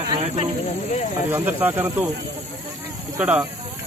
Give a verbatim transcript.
నాయకులు మరియు అందరి సహకారంతో ఇక్కడ